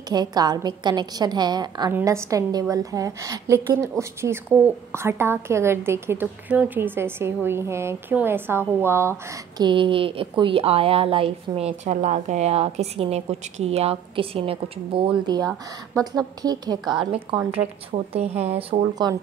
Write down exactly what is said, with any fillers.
है, karmic connection है, understandable है, लेकिन उस चीज़ को हटा के अगर देखें तो क्यों चीज़ ऐसी हुई है, क्यों ऐसा हुआ कि कोई आया लाइफ में चला गया, किसी ने कुछ किया, किसी ने कुछ बोल दिया। मतलब ठीक है, कार्मिक कॉन्ट्रैक्ट्स होते हैं, सोल कॉन्ट्रैक्ट